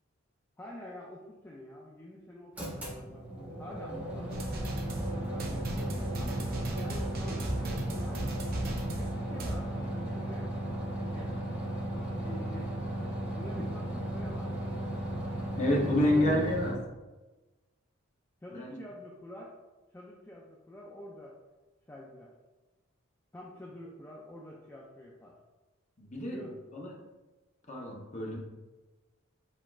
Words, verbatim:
Hala ya otuz sene ya. yirmi sene otuz sene. Hala. Evet, bugün engelleyemez. Çadır tiyatro kurar, çadır tiyatro kurar, orada sergiler. Tam çadırı kurar, orada tiyatro yapar. Bir de bana, pardon, böldüm.